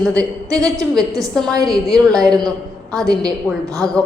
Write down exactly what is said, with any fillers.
എന്നത് തികച്ചും വ്യത്യസ്തമായ രീതിയിലുള്ളായിരുന്നു അതിൻ്റെ ഉൾഭാഗം.